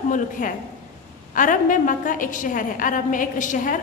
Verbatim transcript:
मुल्क है। अरब में मक्का एक शहर है। अरब में एक शहर